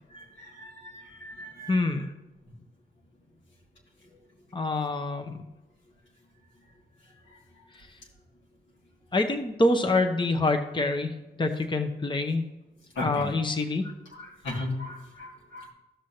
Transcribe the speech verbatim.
Hmm. Um, I think those are the hard carry that you can play uh, Okay. easily. Mhm.